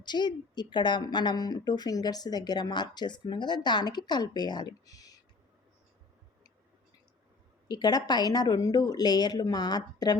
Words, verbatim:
వచ్చి ఇక్కడ మనం టూ ఫింగర్స్ దగ్గర మార్క్ చేసుకున్నాం కదా, దానికి కలిపేయాలి. ఇక్కడ పైన రెండు లేయర్లు మాత్రం